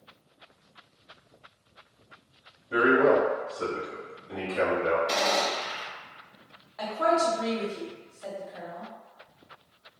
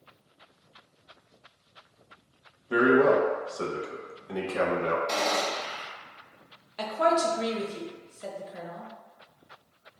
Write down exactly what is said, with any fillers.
"Very well," said the cook, and he counted out. "I quite agree with you," said the Colonel.